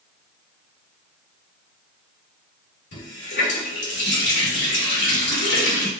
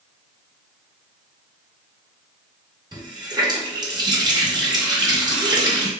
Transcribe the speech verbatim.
(no speech)